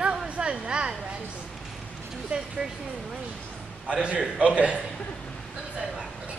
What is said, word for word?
Not besides that, guys. You said first name is Lane. I didn't hear it. Okay.